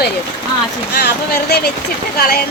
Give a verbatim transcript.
വരും. ആ അപ്പൊ വെറുതെ വെച്ചിട്ട് കളയണം.